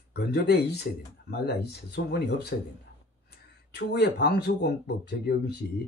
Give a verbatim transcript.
건조되어 있어야 된다. 말라 있어. 수분이 없어야 된다. 추후에 방수공법 적용 시